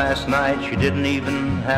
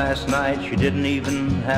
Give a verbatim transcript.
Last night you didn't even have